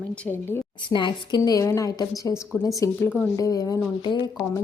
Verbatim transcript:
Comment చేయండి. Snacks కింద ఏమైనా ఐటమ్స్ చేసుకునే సింపుల్గా ఉండేవి ఏమైనా ఉంటే కామెంట్